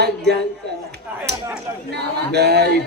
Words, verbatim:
Baik.